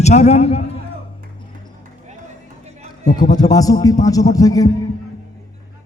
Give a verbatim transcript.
চার রান। লক্ষ্যমাত্রা বাষট্টি, পাঁচ ওভার থেকে।